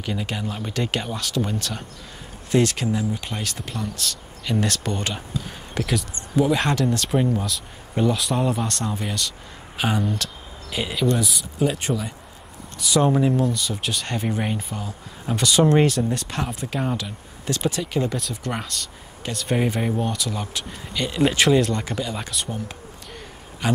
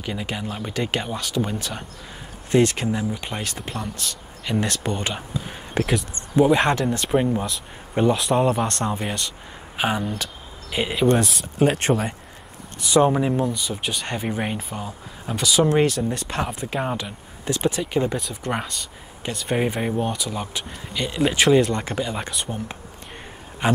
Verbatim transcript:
again, like we did get last winter, these can then replace the plants in this border, because what we had in the spring was we lost all of our salvias, and it, it was literally so many months of just heavy rainfall, and for some reason this part of the garden, this particular bit of grass, gets very very waterlogged. It literally is like a bit of like a swamp.